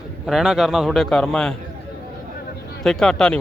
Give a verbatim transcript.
ਰਹਿਣਾ ਕਰਨਾ ਤੁਹਾਡੇ ਕਰਮ ਹੈ ਤੇ ਘਾਟਾ ਨਹੀਂ